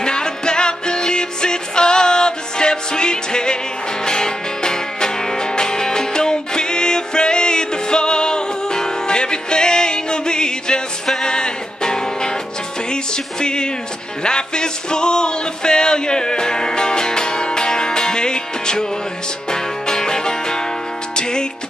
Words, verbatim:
Not about the leaps, it's all the steps we take. Don't be afraid to fall, everything will be just fine. So face your fears, life is full of failure. Make the choice to take the